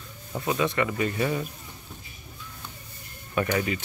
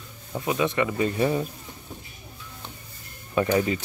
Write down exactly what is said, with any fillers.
I thought that's got a big head. Like I do